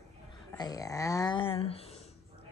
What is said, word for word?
Ayan.